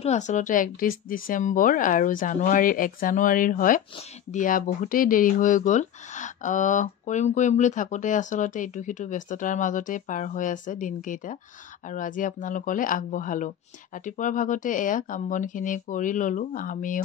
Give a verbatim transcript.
আচলতে একত্ৰিশ ডিসেম্বৰ আৰু জানুৱাৰীৰ এক জানুৱাৰীৰ হয় দিয়া বহুতেই দেৰি হৈ গ'ল কৰিম কৰিম বুলি থাকোতে আচলতে ইটো সিটো ব্যস্ততাৰ মাজতে পাৰ হৈ আছে দিনকেইটা আৰু আজি আপোনালোকলৈ আগবঢ়ালো ৰাতিপুৱাৰ ভাগতে এয়া কামবনখিনি কৰি ললো আমি